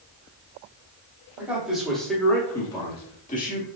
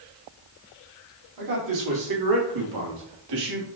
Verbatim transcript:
I got this with cigarette coupons to shoot